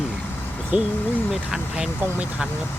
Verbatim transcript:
โอ้โหไม่ทันแพนกล้องไม่ทันครับ